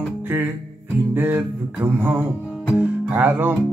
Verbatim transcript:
don't care if you never come home. I don't